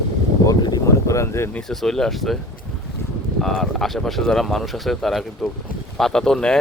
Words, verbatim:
Already মনে করেন যে নিচে চলে আসছে। আর আশেপাশে যারা মানুষ আছে তারা কিন্তু পাতা তো নেয়